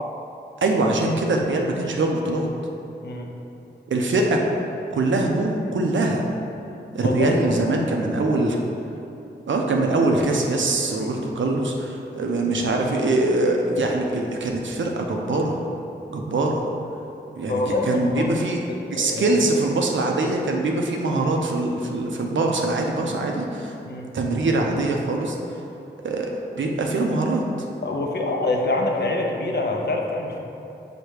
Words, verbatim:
أيوه، عشان كده الريال ما كانش بياخد بطولات. الفرقة كلها نجوم، كلها. الريال من زمان كان من أول اه كان من أول كاسياس، روبرتو كارلوس، آه، مش عارف ايه، آه، يعني كانت فرقة جبارة جبارة. يعني ك- كان بيبقى فيه سكيلز في الباص العادية، كان بيبقى فيه مهارات في ال- في ال- في الباص العادي، باص عادي، تمريرة عادية خالص، آه، بيبقى فيها مهارات. هو في اه في عندك لعيبه كبيره هتعرف تعمل كده.